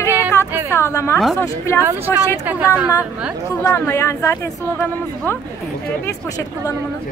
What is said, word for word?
Çevreye katkı evet. sağlamak, ha? plastik poşet kullanma, kullanma yani zaten sloganımız bu. Bez poşet kullanımını